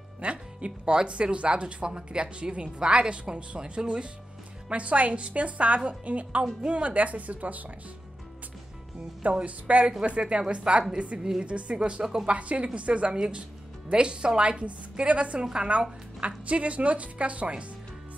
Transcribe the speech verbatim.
né? E pode ser usado de forma criativa em várias condições de luz, mas só é indispensável em alguma dessas situações. Então eu espero que você tenha gostado desse vídeo. Se gostou, compartilhe com seus amigos, deixe seu like, inscreva-se no canal, ative as notificações.